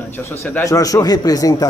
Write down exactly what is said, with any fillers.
A sociedade... O senhor achou representativo